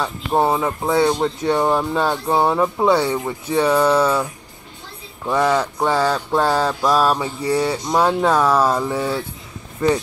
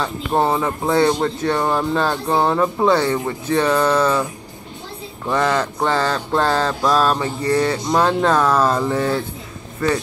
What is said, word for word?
I'm not gonna play with you, I'm not gonna play with you. Clap, clap, clap, I'ma get my knowledge. Fit